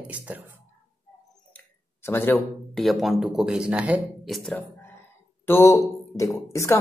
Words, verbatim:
इस तरफ, समझ रहे हो, टी अपॉन टू को भेजना है इस तरफ। तो देखो इसका